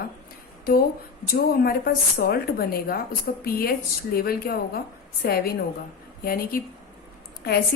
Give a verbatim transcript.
तो जो हमारे पास सॉल्ट बनेगा उसका पीएच लेवल क्या होगा, सेवन होगा, यानी कि ऐसी